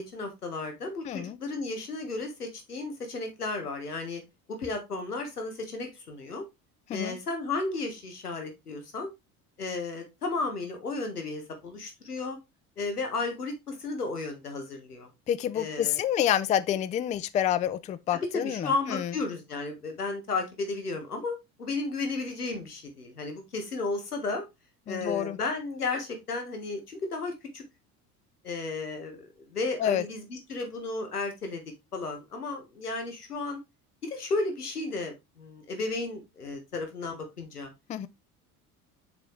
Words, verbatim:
Geçen haftalarda bu Hıı. çocukların yaşına göre seçtiğin seçenekler var. Yani bu platformlar sana seçenek sunuyor. Hı Eee, hı. sen hangi yaşı işaretliyorsan, eee, tamamıyla o yönde bir hesap oluşturuyor, eee, ve algoritmasını da o yönde hazırlıyor. Peki bu Eee kesin mi? Yani, mesela denedin mi hiç beraber oturup Tabii, tabii, baktın şu mı? an Hıı. bakıyoruz yani b ben takip edebiliyorum ama bu benim güvenebileceğim bir şey değil. Hani, bu kesin olsa da, Hı, eee, doğru. ben gerçekten, hani, çünkü daha küçük, eee, ve, hani, Evet. biz bir süre bunu erteledik falan ama yani şu an bir de şöyle bir şey de, ımm, ebeveyn, eee, tarafından bakınca Hı hı.